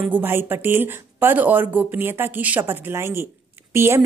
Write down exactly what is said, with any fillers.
गंगूभाई पटेल पद और गोपनीयता की शपथ दिलाएंगे। पीएम